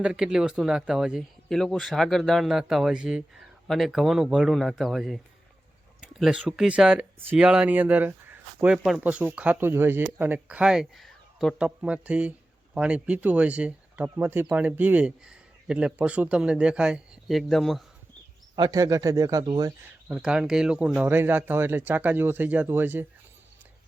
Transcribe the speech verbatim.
અંદર કેટલી વસ્તુ નાખતા હોય છે, એ લોકો સાગર દાણ નાખતા હોય છે અને ઘઉંનું ભરડું નાખતા હોય છે. એટલે સૂકી સાર શિયાળાની અંદર કોઈ પણ પશુ ખાતું જ હોય છે અને ખાય તો ટપમાંથી પાણી પીતું હોય છે. ટપમાંથી પાણી પીવે એટલે પશુ તમને દેખાય એકદમ અઠે ગઠે દેખાતું હોય, અને કારણ કે એ લોકો નવરાઈ રાખતા હોય એટલે ચાકા જેવું થઈ જતું હોય છે.